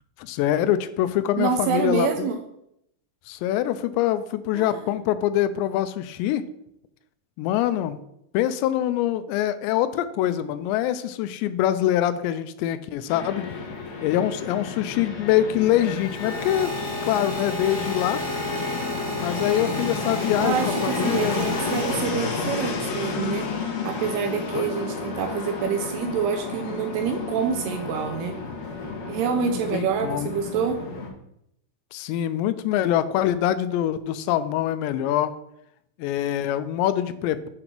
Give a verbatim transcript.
Sério, tipo, eu fui com a minha Não, família sério lá pro... mesmo? Sério, eu fui para fui pro Japão para poder provar sushi. Mano, pensa no, no- é, é outra coisa, mano. Não é esse sushi brasileirado que a gente tem aqui, sabe? Ele é um, é um sushi meio que legítimo. É porque, claro, né, veio de lá. Mas aí eu fiz essa Eu viagem com acho a que assim, a família. gente não seria diferente mesmo, né? Apesar de que a gente tentar fazer parecido, eu acho que não tem nem como ser igual, né? Realmente Não é tem melhor, você como. gostou? Sim, muito melhor. A qualidade do, do salmão é melhor. É, o modo de preparo